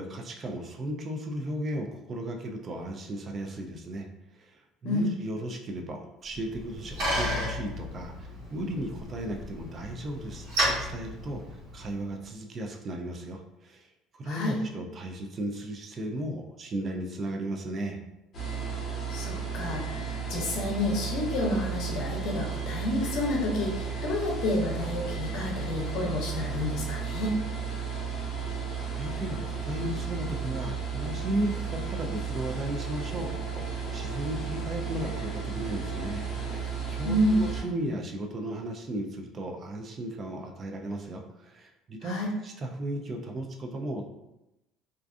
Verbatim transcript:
価値観を尊重する表現を心がけると安心されやすいですね。もしうん。よろしければ教えてください教えてほしいとか、無理に答えなくても大丈夫ですと伝えると会話が続きやすくなりますよ。プライバシはい。ーを大切にする姿勢も信頼につながりますね。そっか。実際に宗教の話で相手が答えにくそうな時、どうやって話題を切り替えたりフォローしたらいいんですかね。相手が答えにくそうな時は、同じ意味だったら別の話題にしましょうと自然に切り替えるのが効果的なんですよね。共通のうん。趣味や仕事の話に移ると安心感を与えられますよ。リラックはい。スした雰囲気を保つことも